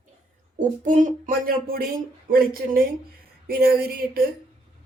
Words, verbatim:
ഉപ്പും മഞ്ഞൾപ്പൊടിയും വെളിച്ചെണ്ണയും വിനാഗിരിയിട്ട്